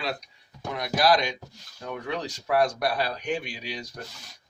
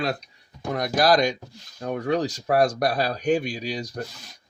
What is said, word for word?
When I, when I got it, I was really surprised about how heavy it is, but